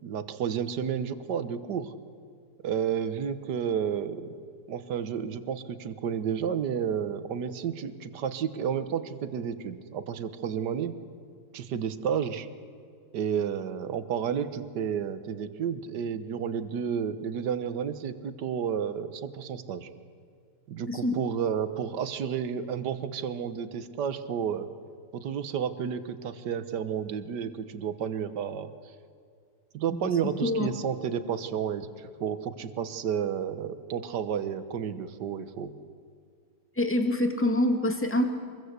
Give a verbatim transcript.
la troisième semaine, je crois, de cours. Euh, vu que, enfin, je, je pense que tu le connais déjà, mais euh, en médecine, tu, tu pratiques et en même temps, tu fais tes études. À partir de la troisième année, tu fais des stages et euh, en parallèle, tu fais euh, tes études. Et durant les deux, les deux dernières années, c'est plutôt euh, cent pour cent stage. Du coup, pour, euh, pour assurer un bon fonctionnement de tes stages, faut, euh, faut toujours se rappeler que tu as fait un serment au début et que tu dois pas nuire à, tu dois pas nuire à tout ce qui est Exactement. santé des patients et il faut, faut que tu fasses euh, ton travail comme il le faut. Il faut. Et, et vous faites comment? Vous passez un?